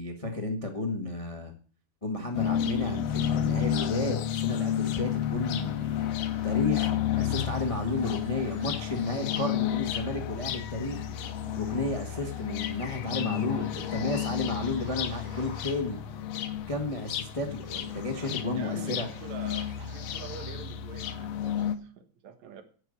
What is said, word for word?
فاكر انت جون جون محمد عبد المنعم في نهائي الوداد السنه اللي قبل اللي فاتت، جون تاريخ اسيست علي معلول بركنيه، ماتش النهائي القرن بين الزمالك والاهلي التاريخ ركنيه اسيست من ناحيه علي معلول، التماس علي معلول اللي بنى معاه الجول الثاني، كم اسيستاته، انت جايب شويه اجوان مؤثره.